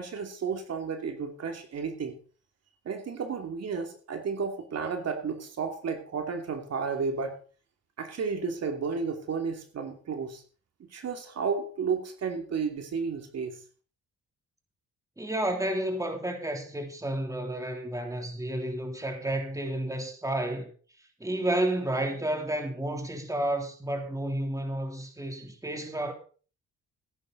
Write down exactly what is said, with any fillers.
pressure is so strong that it would crush anything. When I think about Venus, I think of a planet that looks soft like cotton from far away, but actually it is like burning a furnace from close. It shows how looks can be deceiving in space. Yeah, that is a perfect description, brother. And Venus really looks attractive in the sky, even brighter than most stars, but no human or space, spacecraft